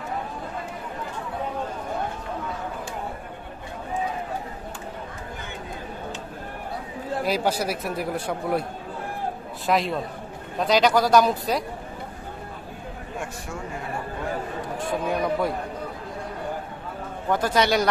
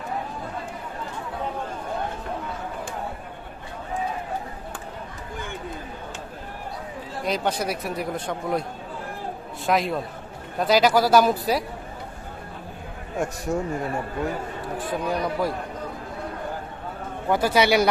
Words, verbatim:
এই পাশে দেখছেন যেগুলো সবগুলোই শাহিওয়াল। চাচা এটা কত দাম উঠছে? একশো নিরানব্বই। একশো নিরানব্বই। কত চাইলেন?